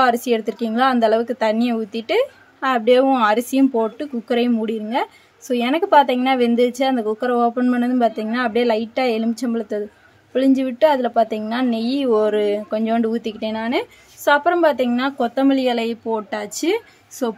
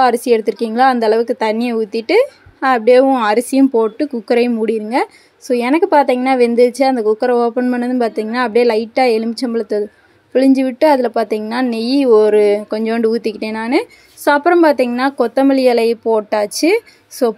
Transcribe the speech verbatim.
அரிசி எடுத்துருக்கீங்களா அந்த அளவுக்கு தண்ணியை ஊற்றிட்டு அப்படியே அரிசியும் போட்டு குக்கரையும் மூடிடுங்க. ஸோ எனக்கு பார்த்தீங்கன்னா வெந்துச்சு. அந்த குக்கரை ஓப்பன் பண்ணதும் பார்த்தீங்கன்னா அப்படியே லைட்டாக எலுமிச்சம்பழத்தை பிழிஞ்சு விட்டு அதில் பார்த்தீங்கன்னா நெய் ஒரு கொஞ்சோண்டு ஊற்றிக்கிட்டேன் நான். ஸோ அப்புறம் பார்த்தீங்கன்னா கொத்தமல்லி இலையை போட்டாச்சு. ஸோ